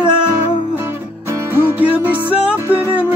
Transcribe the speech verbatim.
Love, who give me something in